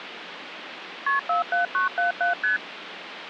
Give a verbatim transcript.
(no speech)